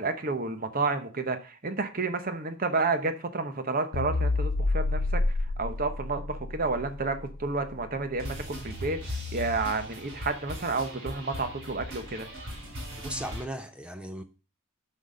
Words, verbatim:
الأكل والمطاعم وكده، أنت احكِ لي مثلًا إن أنت بقى جات فترة من الفترات قررت إن أنت تطبخ فيها بنفسك أو تقف في المطبخ وكده، والّا أنت لأ كنت طول الوقت معتمد يا إما تاكل في البيت يا من إيد حد مثلًا أو بتروح المطعم تطلب أكل وكده؟ بُص يا عمنا يعني